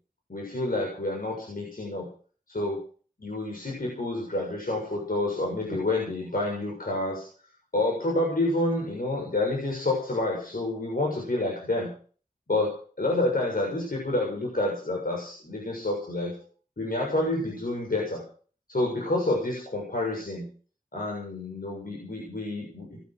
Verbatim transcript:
we feel like we are not meeting up. So you will see people's graduation photos, or maybe when they buy new cars, or probably even, you know, they are living soft life. So we want to be like them. But a lot of the times that these people that we look at that as living soft life, we may actually be doing better. So because of this comparison, and you know, we, we, we, we